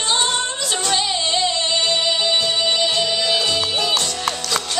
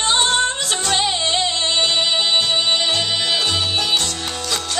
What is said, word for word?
arms raised.